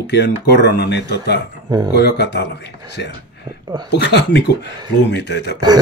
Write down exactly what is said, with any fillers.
on korona, niin tota, on joka talvi siellä. Kukaan niin kuin lumitöitä.